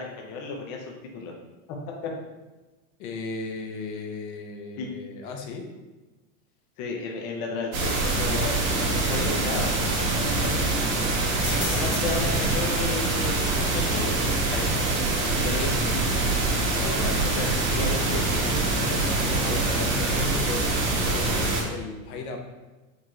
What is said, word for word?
al Peñuelo le ponía subtítulos. Y Eh... Ah, sí. sí, en, en la traducción, cuando, cuando el juego terminaba, nomás quedaba en español eh, México, ¿cachai? Y ahí automáticamente aparecía los subtítulos en español. Puta, no, no entiendo el, el hide up.